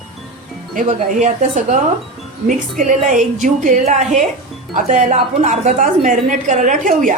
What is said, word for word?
हे बघा, हे आता सगळं मिक्स केलेलं, एक जीव केलेला आहे. आता याला आपण अर्धा तास मॅरिनेट करायला ठेवूया.